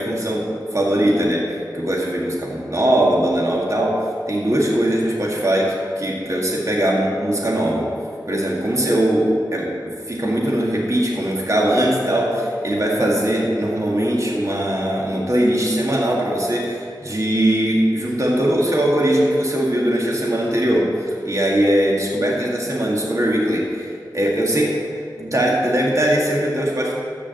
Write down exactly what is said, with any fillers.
função favorita, né? Que eu gosto de ouvir música nova, banda nova e tal. Tem duas coisas no Spotify que pra você pegar música nova. Por exemplo, como seu é, fica muito no repeat, como eu ficava antes e tal, ele vai fazer normalmente uma, uma playlist semanal para você, de juntando todo o seu algoritmo que você ouviu durante a semana anterior. E aí é Descobertas da Semana, Discover Weekly. É, eu sei, tá, deve estar aí sempre no Spotify.